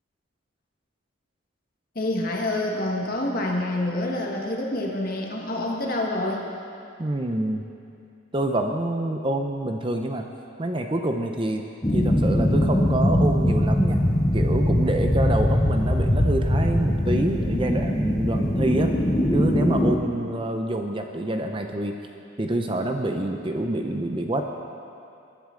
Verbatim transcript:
Ê Hải ơi, còn có vài ngày nữa là, là thi tốt nghiệp rồi nè. Ông ông ông tới đâu rồi? Ừm, tôi vẫn ôn bình thường, nhưng mà mấy ngày cuối cùng này thì thì thật sự là tôi không có ôn nhiều lắm nha, kiểu cũng để cho đầu óc mình nó bị nó thư thái một tí giai đoạn gần thi á, chứ nếu mà ôn ờ, dồn dập từ giai đoạn này thì thì tôi sợ nó bị kiểu bị bị bị quách.